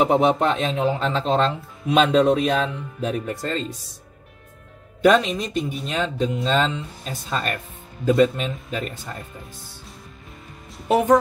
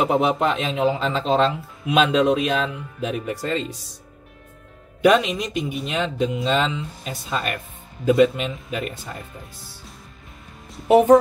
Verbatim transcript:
bapak-bapak yang nyolong anak orang, Mandalorian dari Black Series. Dan ini tingginya dengan S H F, The Batman dari S H F guys. Over